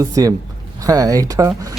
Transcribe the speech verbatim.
Same. হ্যাঁ, এটা